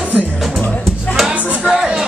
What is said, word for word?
This is great.